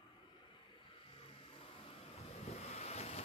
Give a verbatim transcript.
(no speech)